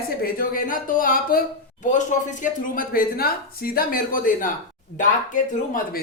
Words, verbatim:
ऐसे भेजोगे ना तो आप पोस्ट ऑफिस के थ्रू मत भेजना, सीधा मेरे को देना, डाक के थ्रू मत भेजना।